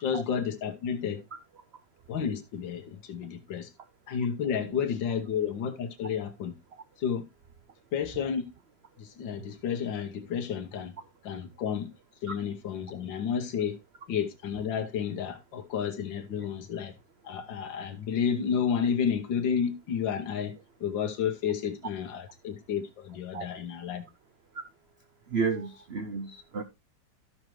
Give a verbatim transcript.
just got disappointed. One is to be to be depressed, and you feel like, where did I go wrong? What actually happened? So depression, this, uh, depression, uh, depression can can come in so many forms, and I must say it's another thing that occurs in everyone's life. Uh, I, I believe no one, even including you and I, will also face it uh, at a stage or the other in our life. Yes, yes.